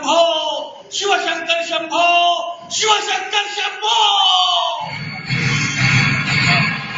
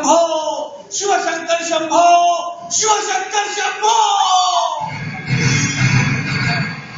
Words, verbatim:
Shambho Shivshankar Shambho Shivshankar Shambho.